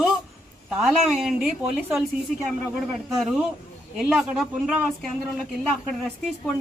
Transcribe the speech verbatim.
తాళం వేయండి, పోలీసు వాళ్ళు సీసీ కెమెరా కూడా పెడతారు. వెళ్ళి అక్కడ పునరావాస కేంద్రంలోకి వెళ్ళి అక్కడ రెస్ట్ తీసుకోండి.